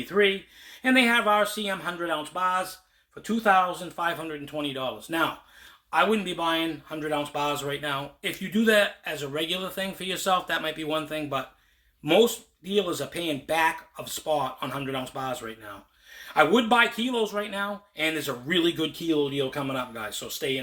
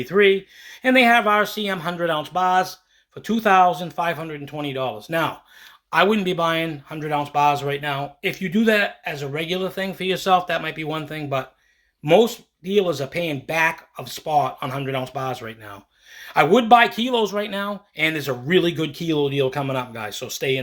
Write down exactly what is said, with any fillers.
three, and they have R C M one hundred ounce bars for two thousand five hundred twenty dollars. Now, I wouldn't be buying one hundred ounce bars right now. If you do that as a regular thing for yourself, that might be one thing, but most dealers are paying back of spot on one hundred ounce bars right now. I would buy kilos right now, and there's a really good kilo deal coming up, guys, so stay in.